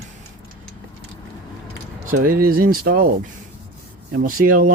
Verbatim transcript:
So it is installed, and we'll see how long